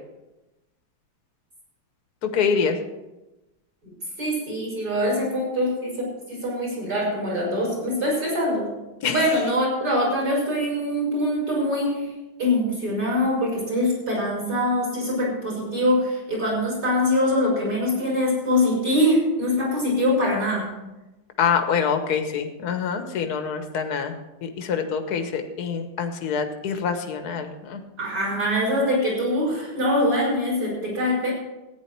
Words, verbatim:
¿Tú qué dirías? Sí, sí, si lo ves en efecto, sí, se- sí son muy similar, como las dos. Me estoy estresando. Bueno, no, la otra yo estoy en un punto muy emocionado porque estoy esperanzado, estoy súper positivo. Y cuando uno está ansioso, lo que menos tiene es positivo, no está positivo para nada. Ah, bueno, ok, sí. Ajá, sí, no, no está nada. Y, y sobre todo que dice in- ansiedad irracional. Mm. Ajá, esas de que tú no duermes, se te cae el pelo.